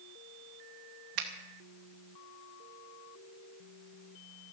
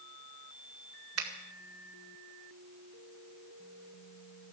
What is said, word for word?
(no speech)